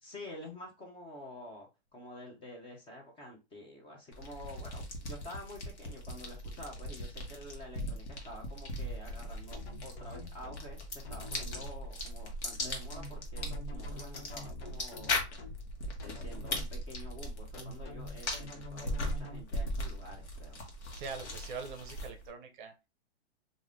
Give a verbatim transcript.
Sí, él es más como, como de, de, de esa época antigua, así como, bueno, yo estaba muy pequeño cuando lo escuchaba, pues, y yo sé que la electrónica estaba como que agarrando otra vez auge, se estaba poniendo como bastante de moda porque los músicos estaban como haciendo un pequeño boom, pues fue cuando yo, eh, mucha gente a estos lugares, pero... Sí, a los festivales de música electrónica,